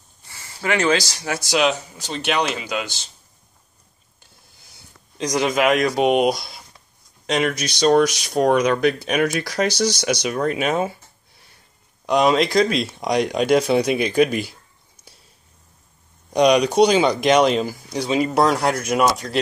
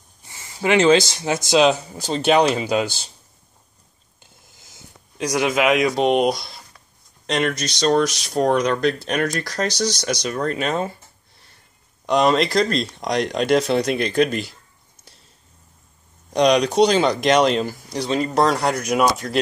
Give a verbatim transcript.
But anyways, that's uh, that's what gallium does. Is it a valuable energy source for our big energy crisis as of right now? Um, it could be. I, I definitely think it could be. Uh, the cool thing about gallium is when you burn hydrogen off, you're getting